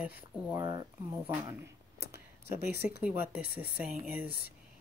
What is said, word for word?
or move on. So basically what this is saying is